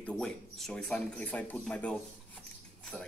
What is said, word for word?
the weight. So if I'm if I put my belt that I